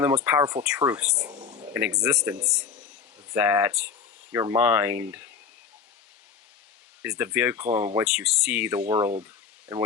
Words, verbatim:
the most powerful truths in existence, that your mind is the vehicle in which you see the world